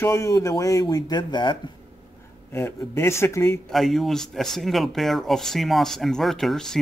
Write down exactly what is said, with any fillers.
show you the way we did that. Uh, basically, I used a single pair of C MOS inverters,